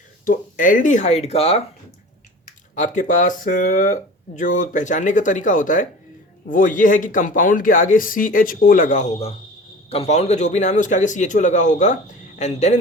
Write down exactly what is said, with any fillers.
तो एल्डिहाइड का आपके पास जो पहचानने का तरीका होता है वो ये है कि कंपाउंड के आगे सी एच ओ लगा होगा, कंपाउंड का जो भी नाम है उसके आगे सी एच ओ लगा होगा, एंड देन